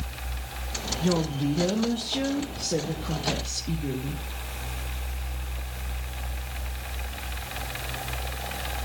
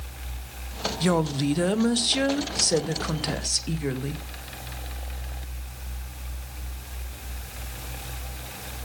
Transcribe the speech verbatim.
Your leader, monsieur? Said the Comtesse eagerly.